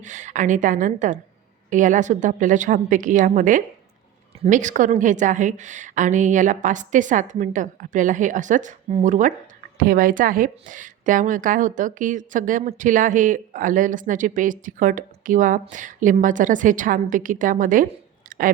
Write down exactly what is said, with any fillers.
आणि त्यानंतर यालासुद्धा आपल्याला छानपैकी यामध्ये मिक्स करून घ्यायचं आहे आणि याला पाच ते सात मिनटं आपल्याला हे असंच मुरवत ठेवायचं आहे. त्यामुळे काय होतं की सगळ्या मच्छीला हे आलं लसणाची पेस्ट, तिखट किंवा लिंबाचा रस हे छानपैकी त्यामध्ये